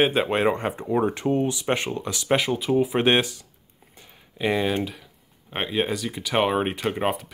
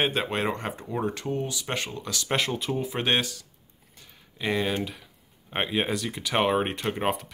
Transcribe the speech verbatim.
That way I don't have to order tools, special a special tool for this. And I, yeah, as you could tell, I already took it off the